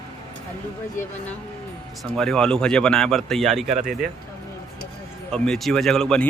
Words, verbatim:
आलू भजिया बना हूँ। संगवारी आलू भजिया बनाए बर तैयारी करत हे दे और मिर्ची भजिया लोग बनी